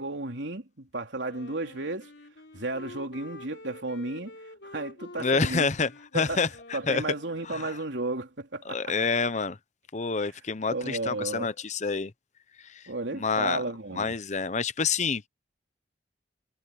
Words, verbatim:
um rim, parcelado em duas vezes, zero o jogo em um dia, que é fominha. Aí tu tá só tem mais um rim pra mais um jogo. É, mano. Pô, eu fiquei mó tristão com essa notícia aí. Pô, nem mas, fala, mano. Mas é, mas tipo assim,